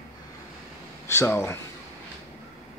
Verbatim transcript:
So